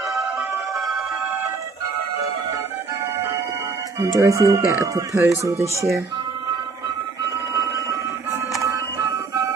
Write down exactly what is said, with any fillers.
I wonder if you'll get a proposal this year.